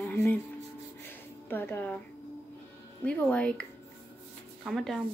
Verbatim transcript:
I mean, but uh, leave a like, comment down